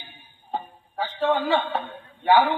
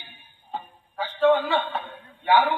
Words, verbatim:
ಕಷ್ಟವನ್ನ ಯಾರು